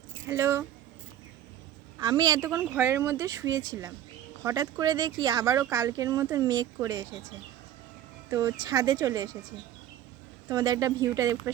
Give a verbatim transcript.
Hello, আমি এতক্ষণ ঘরের মধ্যে শুয়েছিলাম, হঠাৎ করে দেখি আবারও কালকের মতন মেঘ করে এসেছে, তো ছাদে চলে এসেছি। তোমাদের একটা ভিউটা